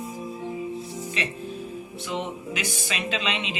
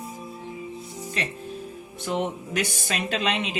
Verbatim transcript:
Okay, so this center line, it